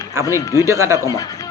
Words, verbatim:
আপুনি দুই টকা এটা কমাওক।